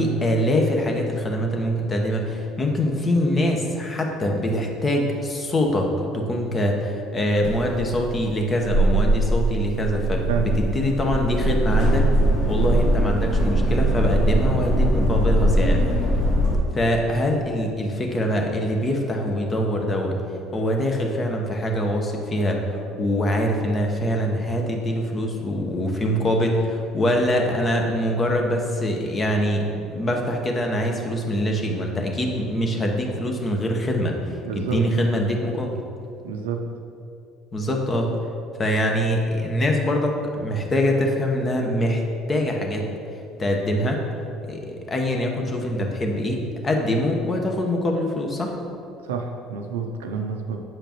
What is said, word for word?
آلاف الحاجات الخدمات اللي ممكن تقدمها. ممكن في ناس حتى بتحتاج صوتك تكون كمؤدي صوتي لكذا او مؤدي صوتي لكذا، فبتبتدي طبعا دي خدمة عندك، والله انت ما عندكش مشكلة فبقدمها وهديك مقابلها سعر. فهل الفكرة بقى اللي بيفتح وبيدور دوت هو داخل فعلا في حاجة واثق فيها وعارف انها فعلا هتديله فلوس وفي مقابل، ولا انا مجرد بس يعني بفتح كده انا عايز فلوس من لا شيء؟ ما انت اكيد مش هديك فلوس من غير خدمة، اديني خدمة اديك مقابل. بالظبط بالظبط اه. فيعني الناس برضك محتاجة تفهم انها محتاجة حاجات تقدمها ايا يكن. شوف انت بتحب ايه قدمه وهتاخد مقابل فلوس. صح صح مظبوط.